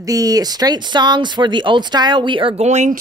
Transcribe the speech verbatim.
the straight songs for the old style, we are going